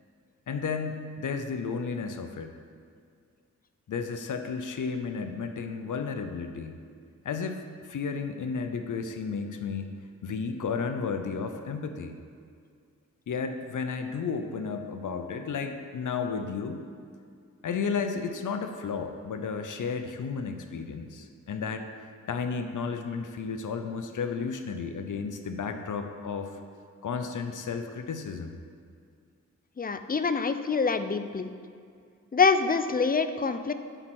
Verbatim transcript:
And then there's the loneliness of it. There's a subtle shame in admitting vulnerability, as if fearing inadequacy makes me weak or unworthy of empathy. Yet, when I do open up about it, like now with you, I realize it's not a flaw, but a shared human experience, and that tiny acknowledgement feels almost revolutionary against the backdrop of constant self criticism. Yeah, even I feel that deeply. There's this layered conflict